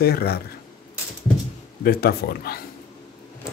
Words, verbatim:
cerrar de esta forma.